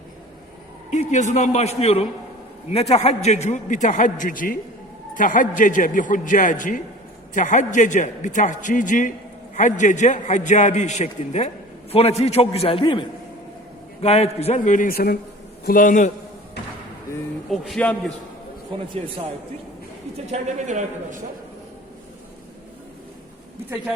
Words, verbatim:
İlk yazıdan başlıyorum. Netehaccecu bi tehaccuci, tehaccece bi huccaci, tehaccece bi tahcici, haccece haccabi şeklinde. Fonetiği çok güzel değil mi? Gayet güzel. Böyle insanın kulağını e, okşayan bir fonetiğe sahiptir. Bir tekerlemedir arkadaşlar. Bir teker